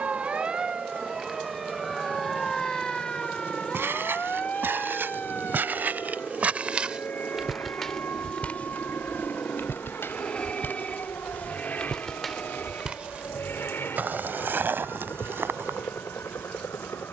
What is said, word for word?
(no speech)